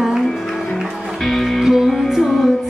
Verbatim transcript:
ขอโทษ